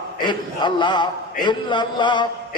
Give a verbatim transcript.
ইল্লাল্লাহ ইল্লাল্লাহ